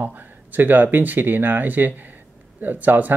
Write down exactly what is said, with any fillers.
这个冰淇淋啊，一些早餐